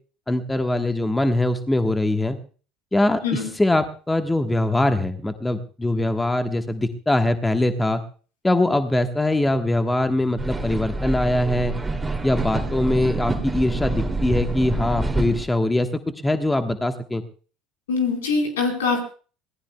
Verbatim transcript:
अंतर वाले जो मन है उसमें हो रही है। क्या हुँ। इससे आपका जो व्यवहार है मतलब जो व्यवहार जैसा दिखता है पहले था, क्या वो अब वैसा है या व्यवहार में मतलब परिवर्तन आया है? या बातों में आपकी ईर्ष्या दिखती है कि हाँ, आपको ईर्ष्या हो रही है, ऐसा कुछ है जो आप बता सकें? उम, जी अ, का